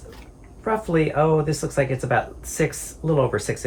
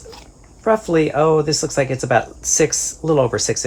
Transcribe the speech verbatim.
roughly, oh, this looks like it's about six, a little over six